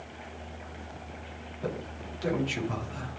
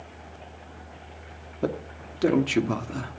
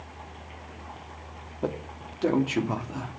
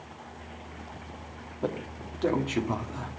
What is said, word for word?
But don't you bother.